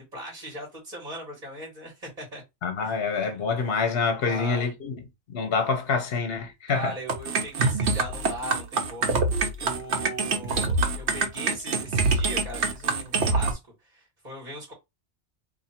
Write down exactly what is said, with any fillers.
praxe já toda semana, praticamente, né? Ah, é, é bom demais, né? Uma coisinha Ah, ali que não dá pra ficar sem, né? cara, eu, eu peguei esse já, não dá, não tem como. Eu, eu peguei esse, esse dia, cara, fiz um churrasco. Foi, eu vi uns,